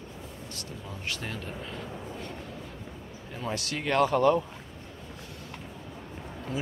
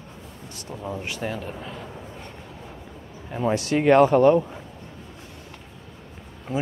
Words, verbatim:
Still don't understand it. N Y C gal, hello?